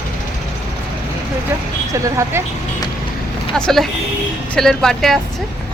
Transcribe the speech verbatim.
ছেলের হাতে, আসলে ছেলের বার্থডে আসছে,